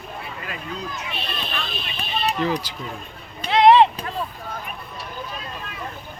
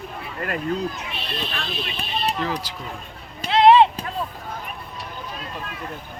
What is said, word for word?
এটা huge huge করে